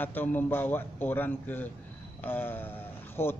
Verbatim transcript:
atau membawa orang ke uh, hotel